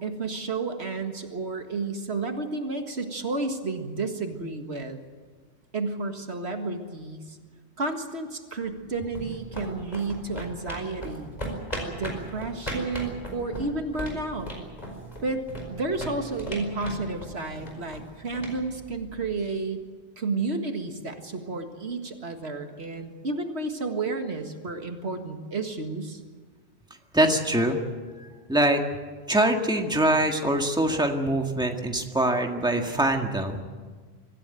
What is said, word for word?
If a show ends or a celebrity makes a choice they disagree with, and for celebrities, constant scrutiny can lead to anxiety, depression, or even burnout. But there's also a positive side, like fandoms can create communities that support each other and even raise awareness for important issues. That's true. Like charity drives or social movement inspired by fandom